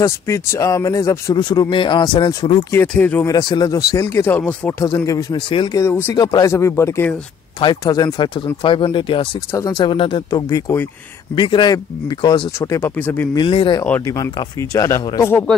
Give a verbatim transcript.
Speech मैंने जब शुरू शुरू में चैनल शुरू किए थे, जो मेरा सेलर जो सेल किए थे ऑलमोस्ट फोर थाउजेंड के बीच में सेल किए थे, उसी का प्राइस अभी बढ़ के five thousand, five thousand five hundred या सिक्स थाउजेंड सेवन हंड्रेड तो भी कोई बिक रहा है, बिकॉज छोटे पपीज अभी मिल नहीं रहे और डिमांड काफी ज्यादा हो रहा है। तो होप